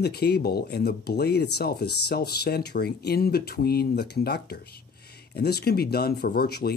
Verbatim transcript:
the cable, and the blade itself is self-centering in between the conductors. And this can be done for virtually